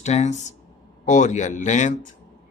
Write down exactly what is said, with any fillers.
distance or या length